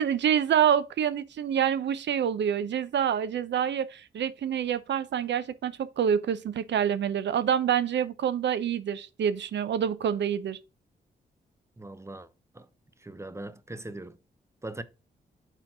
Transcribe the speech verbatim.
ceza okuyan için yani bu şey oluyor. Ceza, cezayı rapini yaparsan gerçekten çok kolay okuyorsun tekerlemeleri. Adam bence bu konuda iyidir diye düşünüyorum. O da bu konuda iyidir. Vallahi Kübra ben artık pes ediyorum. Zaten